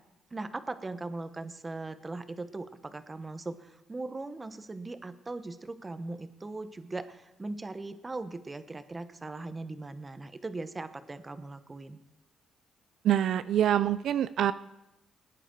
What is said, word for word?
Nah, apa tuh yang kamu lakukan setelah itu tuh? Apakah kamu langsung murung, langsung sedih, atau justru kamu itu juga mencari tahu gitu ya, kira-kira kesalahannya di mana? Nah, itu biasanya apa tuh yang kamu lakuin? Nah, iya mungkin, eee